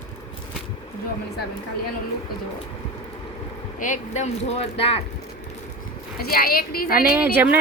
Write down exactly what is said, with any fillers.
જો મનીષાબેન ખાલી એનો લુક જો એકદમ જોરદાર. હજી આ એક ડિઝાઇન અને જેમને